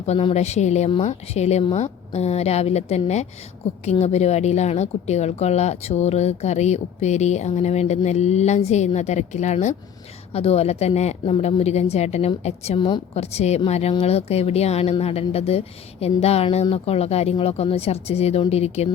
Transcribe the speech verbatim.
അപ്പോൾ നമ്മുടെ ഷീലയമ്മ ഷീലയമ്മ രാവിലെ തന്നെ കുക്കിംഗ് പരിപാടിയിലാണ്. കുട്ടികൾക്കുള്ള ചോറ്, കറി, ഉപ്പേരി അങ്ങനെ വേണ്ടുന്ന എല്ലാം ചെയ്യുന്ന തിരക്കിലാണ്. അതുപോലെ തന്നെ നമ്മുടെ മുരുകൻ ചേട്ടനും എച്ചമ്മും കുറച്ച് മരങ്ങളൊക്കെ എവിടെയാണ് നടേണ്ടത്, എന്താണ് എന്നൊക്കെ ഉള്ള കാര്യങ്ങളൊക്കെ ഒന്ന് ചർച്ച ചെയ്തുകൊണ്ടിരിക്കുന്നു.